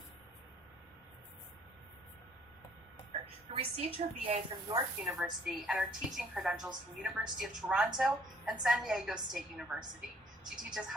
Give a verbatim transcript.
Who received her B A from York University and her teaching credentials from University of Toronto and San Diego State University. She teaches